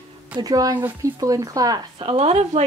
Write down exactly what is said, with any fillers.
the drawing of people in class. A lot of like